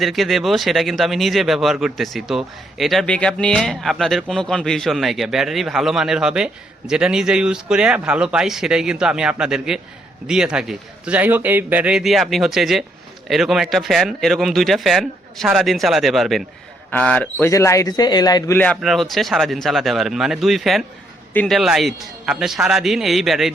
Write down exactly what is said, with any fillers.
এদেরকে দেবো সেটা কিন্তু আমি নিজে ব্যবহার করতেছি। তো এটার ব্যাকআপ নিয়ে আপনাদের কোনো কনফিউশন নাই, কে ব্যাটারি ভালো মানের হবে, যেটা নিজে ইউজ করে ভালো পাই সেটাই কিন্তু আমি আপনাদেরকে দিয়ে থাকি। তো যাই হোক, এই ব্যাটারি দিয়ে আপনি হচ্ছে যে এরকম একটা ফ্যান, এরকম দুইটা ফ্যান সারাদিন চালাতে পারবেন। আর ওই যে লাইট আছে, এই লাইটগুলি আপনারা হচ্ছে সারাদিন চালাতে পারবেন, মানে দুই ফ্যান তিনটা লাইট আপনি সারাদিন এই ব্যাটারি